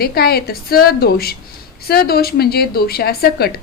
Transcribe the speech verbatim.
काय येतं सदोष. सदोष म्हणजे दोषासकट.